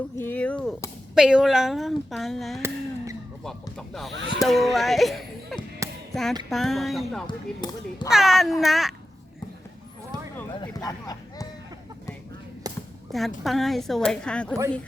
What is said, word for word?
ผิวปิวแล้วล่างปานแล้วสวยจัดไปนั่นนะจัดไปสวยค่ะคุณพี่